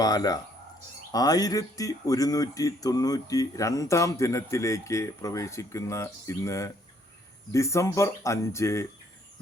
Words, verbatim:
പാല ആയിരത്തി ഒരുന്നൂറ്റി തൊണ്ണൂറ്റി രണ്ടാം ദിനത്തിലേക്ക് പ്രവേശിക്കുന്ന ഇന്ന് ഡിസംബർ അഞ്ച്